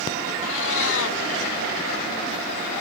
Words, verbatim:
(no speech)